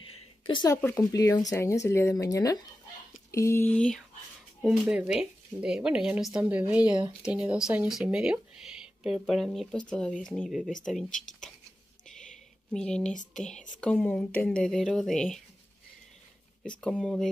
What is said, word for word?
que está por cumplir once años el día de mañana. Y un bebé, de bueno, ya no es tan bebé, ya tiene dos años y medio. Pero para mí pues todavía es mi bebé, está bien chiquita. Miren, este es como un tendedero de... Es como de